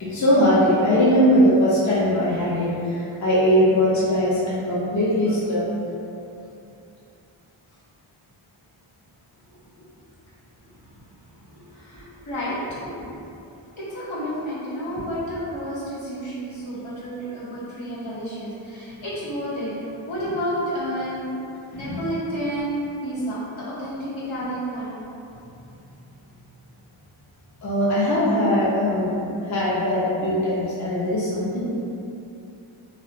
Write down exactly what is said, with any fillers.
It's so hard. I remember the first time I had it. I ate one slice and completely stuck. Right? It's a commitment, you know, but the cost is usually so buttery, uh, buttery and delicious. It's worth it. What about uh, Neapolitan pizza, the authentic Italian kind? Uh, I have had um, had that a few times, and there is something